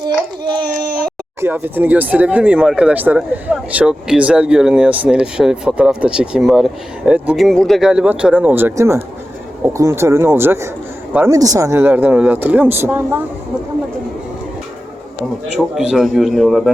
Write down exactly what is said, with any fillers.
Kıyafetini gösterebilir miyim arkadaşlara? Çok güzel görünüyorsun Elif. Şöyle bir fotoğraf da çekeyim bari. Evet, bugün burada galiba tören olacak değil mi? Okulun töreni olacak. Var mıydı sahnelerden öyle, hatırlıyor musun? Ben, ben bakamadım. Ama çok güzel görünüyorlar. Ben